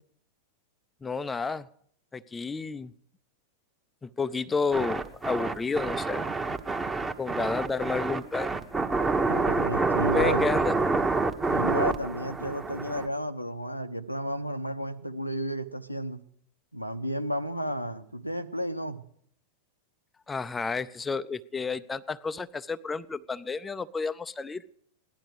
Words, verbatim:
No, nada. Aquí un poquito aburrido, no sé. Con ganas de armar algún plan. ¿Qué, qué andas? En la cama, pero bueno, ¿qué plan vamos a armar con este culo de lluvia que está haciendo? Más bien vamos a... ¿Tú tienes Play? No. Ajá, es que, eso, es que hay tantas cosas que hacer. Por ejemplo, en pandemia no podíamos salir.